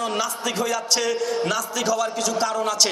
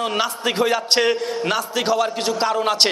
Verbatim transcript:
নাস্তিক হয়ে যাচ্ছে, নাস্তিক হওয়ার কিছু কারণ আছে।